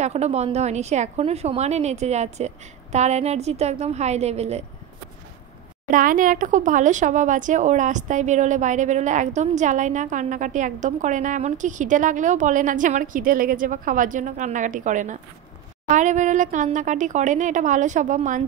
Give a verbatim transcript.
এখনও বন্ধ হয়নি, সে এখনও সমানে নেচে যাচ্ছে, তার এনার্জি তো একদম হাই লেভেলে। রায়ানের একটা খুব ভালো স্বভাব আছে, ও রাস্তায় বেরোলে বাইরে বেরোলে একদম জ্বালায় না, কান্নাকাটি একদম করে না, এমনকি খিদে লাগলেও বলে না যে আমার খিদে লেগেছে বা খাবার জন্য কান্নাকাটি করে না, বাইরে বেরোলে কান্নাকাটি করে না, এটা ভালো স্বভাব মান